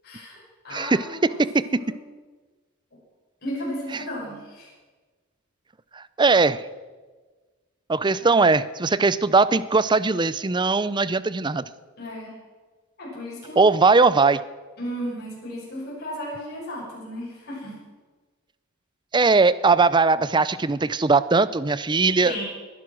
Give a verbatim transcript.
Minha cabeça parou. É, a questão é, se você quer estudar, tem que gostar de ler, senão não adianta de nada. É, é por isso que eu Ou fui. vai ou vai. Hum, mas por isso que eu fui para as áreas de exatas, né? É, ah, vai- vai- vai, você acha que não tem que estudar tanto, minha filha? Sim.